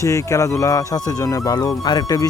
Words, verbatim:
সেই খেলাধুলা স্বাস্থ্যের জন্য ভালো। আরেকটা বিষয়